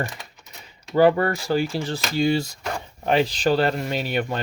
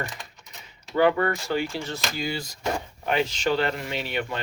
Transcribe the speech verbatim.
rubber, so you can just use, I show that in many of my